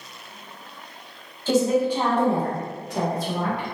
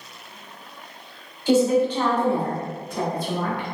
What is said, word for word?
She's a bigger child than ever, Terence remarked.